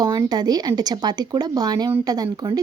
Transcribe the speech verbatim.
బాగుంటుంది, అంటే చపాతీ కూడా బాగానే ఉంటుంది అనుకోండి.